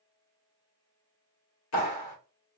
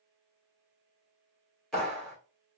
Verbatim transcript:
(no speech)